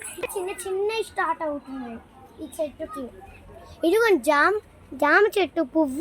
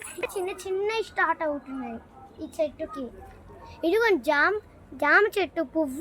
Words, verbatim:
చిన్న చిన్న స్టార్ట్ అవుతున్నాయి ఈ చెట్టుకి. ఇదిగోండి జామ జామ చెట్టు పువ్వు